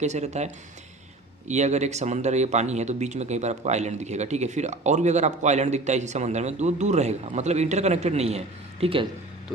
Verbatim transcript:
कैसे रहता है, ये अगर एक समंदर ये पानी है तो बीच में कहीं पर आपको आइलैंड दिखेगा, ठीक है। फिर और भी अगर आपको आइलैंड दिखता है इसी समंदर में तो वो दूर रहेगा, मतलब इंटरकनेक्टेड नहीं है, ठीक है। तो